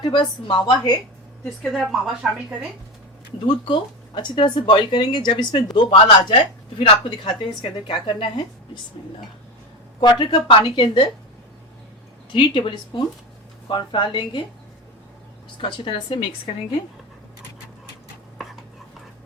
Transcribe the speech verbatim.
बस मावा है तो इसके अंदर आप मावा शामिल करें। दूध को अच्छी तरह से बॉईल करेंगे। जब इसमें दो बाल आ जाए तो फिर आपको दिखाते हैं इसके अंदर क्या करना है। बिस्मिल्लाह। क्वार्टर कप पानी के अंदर थ्री टेबल स्पून कॉर्नफ्लावर लेंगे, उसको अच्छी तरह से मिक्स करेंगे।